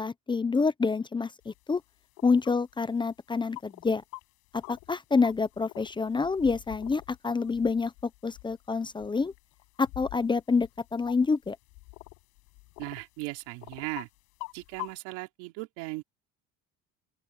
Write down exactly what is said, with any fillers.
Tidur dan cemas itu muncul karena tekanan kerja. Apakah tenaga profesional biasanya akan lebih banyak fokus ke konseling atau ada pendekatan lain juga? Nah, biasanya jika masalah tidur dan